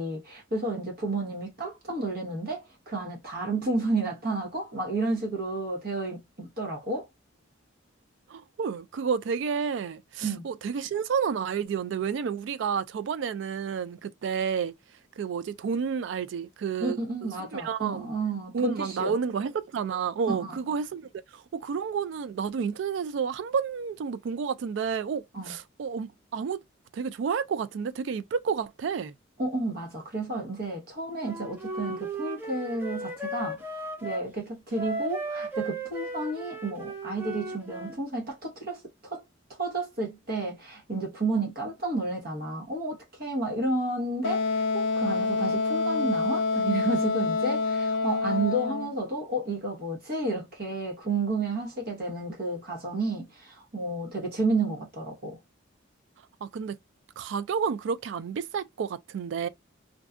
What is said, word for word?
그래서 이제 부모님이 깜짝 놀랐는데 그 안에 다른 풍선이 나타나고 막 이런 식으로 되어 있, 있더라고. 헐, 그거 되게, 응, 어, 되게 신선한 아이디어인데, 왜냐면 우리가 저번에는 그때, 그 뭐지, 돈 알지? 응, 그, 응, 응, 맞아. 어, 수면, 어, 돈 막 돈티슈. 나오는 거 했었잖아. 어, 어, 어, 그거 했었는데, 어, 그런 거는 나도 인터넷에서 한 번 정도 본 거 같은데, 어, 어. 어, 음, 아무, 되게 좋아할 것 같은데? 되게 이쁠 것 같아. 어, 어, 맞아. 그래서 이제 처음에 이제 어쨌든 그 포인트 자체가 이제 이렇게 터뜨리고 이제 그 풍선이 뭐 아이들이 준비한 풍선이 딱 터뜨렸, 터, 터졌을 때 이제 부모님 깜짝 놀래잖아. 어머, 어떡해. 막 이러는데 어, 그 안에서 다시 풍선이 나와? 딱 이래가지고 이제 어, 안도하면서도 어, 이거 뭐지? 이렇게 궁금해 하시게 되는 그 과정이 어, 되게 재밌는 것 같더라고. 아, 근데 가격은 그렇게 안 비쌀 것 같은데.